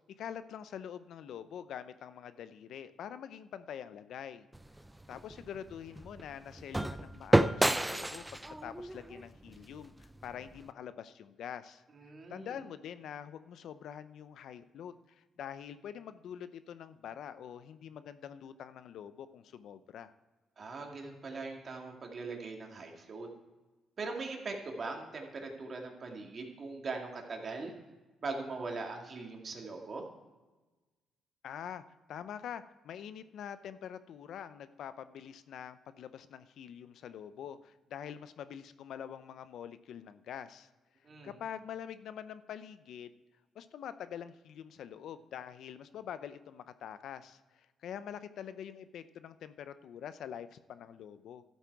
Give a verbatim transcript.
Ikalat lang sa loob ng lobo gamit ang mga daliri para maging pantay ang lagay. Tapos siguraduhin mo na naselyohan ng maayos ang lobo pagkatapos lagyan ng helium para hindi makalabas yung gas. Tandaan mo din na huwag mo sobrahan yung high float dahil pwede magdulot ito ng bara o hindi magandang lutang ng lobo kung sumobra. Ah, ganun pala yung tamang paglalagay ng high float. Pero may epekto ba ang temperatura ng paligid kung gaano katagal bago mawala ang helium sa lobo? Ah, tama ka. Mainit na temperatura ang nagpapabilis ng paglabas ng helium sa lobo dahil mas mabilis gumalaw ang mga molecule ng gas. Hmm. Kapag malamig naman ng paligid, mas tumatagal ang helium sa loob dahil mas mabagal itong makatakas. Kaya malaki talaga yung epekto ng temperatura sa lifespan ng lobo.